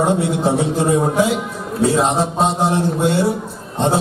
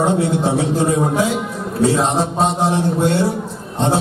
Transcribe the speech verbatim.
మీకు తగులుతూనే ఉంటాయి. మీరు అధపాతాలకు పోయారు.